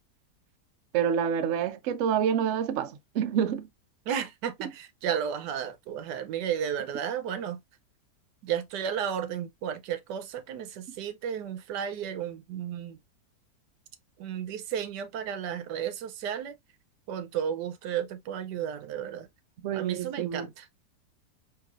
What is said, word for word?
pero la verdad es que todavía no he dado ese paso. Ya lo vas a dar, tú vas a ver. Mira, y de verdad, bueno, ya estoy a la orden. Cualquier cosa que necesites, un flyer, un, un, un diseño para las redes sociales, con todo gusto yo te puedo ayudar, de verdad. A mí eso me Buenísimo. encanta.